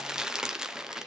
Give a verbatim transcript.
(no speech)